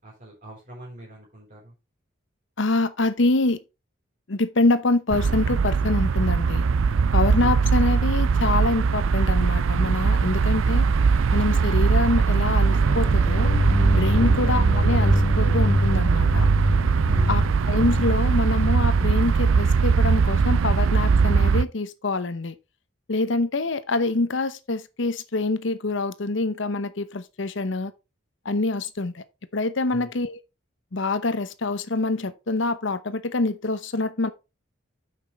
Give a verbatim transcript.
అసలు అవసరమని మీరనుకుంటారు? ఆ! అది depend upon person to person ఉంటుందండి. పవర్ నాప్స్ అనేవి చాలా ఇంపార్టెంట్ అనమాట. మన ఎందుకంటే మనం శరీరం ఎలా అలసిపోతదో, బ్రెయిన్ కూడా అలానే అలసిపోతూ ఉంటుందనమాట. ఆ టైమ్స్‌లో మనము ఆ బ్రెయిన్‌కి రెస్ట్ ఇవ్వడం కోసం పవర్ నాప్స్ అనేవి తీసుకోవాలండి. లేదంటే అది ఇంకా స్ట్రెస్‌కి, స్ట్రెయిన్‌కి గురవుతుంది. ఇంకా మనకి ఫ్రస్ట్రేషన్ అన్నీ ఒస్తుంటాయి. ఎప్పుడైతే హ్మ్. మనకి బాగా రెస్ట్ అవసరం అని చెప్తుందో అప్పుడు ఆటోమేటిక్‌గా నిద్రొస్తున్నట్టు మన